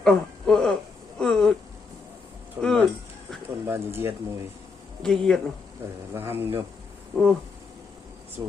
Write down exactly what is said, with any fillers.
เออเออเออเออต้นบ้านเหยียดมวยเหยียดเนาะเออแล้วทำเงือบ